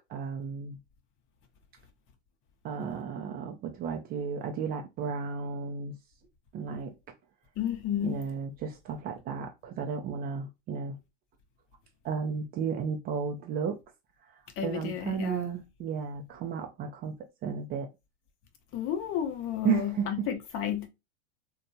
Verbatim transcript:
um, uh, what do I do? I do like browns and like, mm-hmm. you know, just stuff like that because I don't want to, you know, um, do any bold looks. Overdo it, yeah. Yeah, come out of my comfort zone a bit. Ooh, that's exciting.